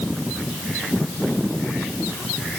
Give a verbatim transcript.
(no speech)